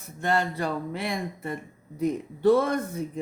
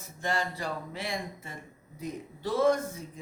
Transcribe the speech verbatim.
velocidade aumenta de doze